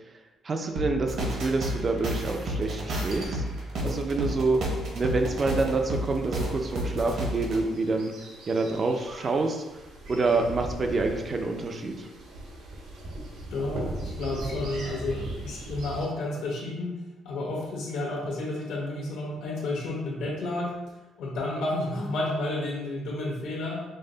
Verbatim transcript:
Hast du denn das Gefühl, dass du dadurch auch schlecht schläfst? Also, wenn du so ne, wenn's mal dann dazu kommt, dass du kurz vorm Schlafengehen irgendwie dann, ja, da drauf schaust oder macht's bei dir eigentlich keinen Unterschied? Doch, ich glaube schon. Also, ist immer auch ganz verschieden, aber oft ist es mir halt auch passiert, dass ich dann wirklich so noch ein, zwei Stunden im Bett lag und dann mache ich auch manchmal den den dummen Fehler